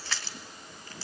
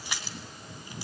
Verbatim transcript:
(no speech)